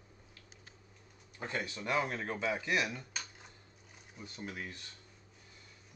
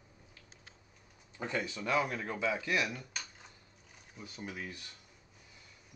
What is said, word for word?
Okay, so now I'm going to go back in with some of these